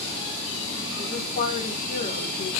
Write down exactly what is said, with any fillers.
This is fire and zero.